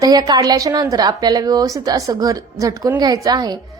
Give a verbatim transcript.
तर ह्या काढल्याच्या नंतर आपल्याला व्यवस्थित असं घर झटकून घ्यायचं आहे.